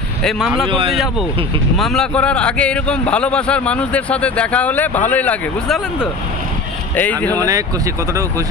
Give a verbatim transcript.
এই মামলা করতে যাব, মামলা করার আগে এরকম ভালোবাসার মানুষদের সাথে দেখা হলে ভালোই লাগে, বুঝতে পারলেন তো? এই অনেক খুশি, কতটুকু খুশি